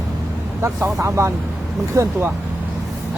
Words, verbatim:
สักสองสามวันมันเคลื่อนตัว